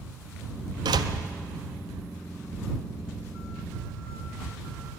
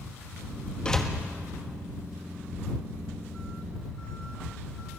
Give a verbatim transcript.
(no speech)